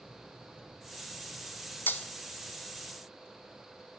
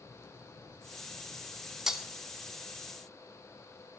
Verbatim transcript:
(no speech)